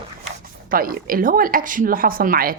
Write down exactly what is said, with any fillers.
طيب اللي هو الاكشن اللي حصل معاك